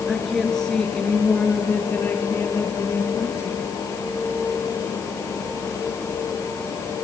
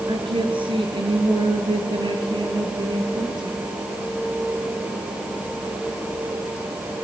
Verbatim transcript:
I can't see anyone of it that I can't openly point to.